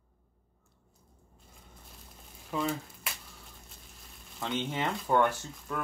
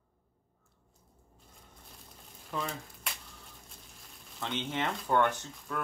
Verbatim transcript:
For honey ham for our super